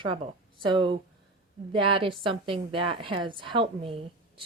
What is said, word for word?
trouble. So that is something that has helped me